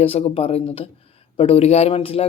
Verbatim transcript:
കേസൊക്കെ പറയുന്നത്. ബട്ട് ഒരു കാര്യം മനസ്സിലാക്കുക,